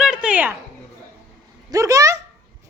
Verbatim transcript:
रडतया Durga